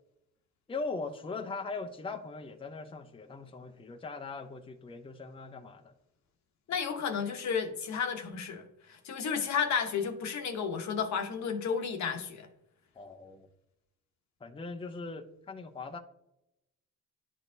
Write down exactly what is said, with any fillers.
因为我除了他，还有其他朋友也在那儿上学，他们从比如说加拿大过去读研究生啊，干嘛的。那有可能就是其他的城市，就就是其他大学，就不是那个我说的华盛顿州立大学。哦，反正就是看那个华大。